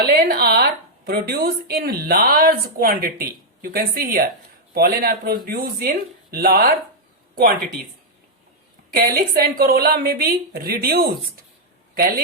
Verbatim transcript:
pollen are produced in large quantity. You can see here, pollen are produced in large quantities. Calyx and corolla may be reduced. Calyx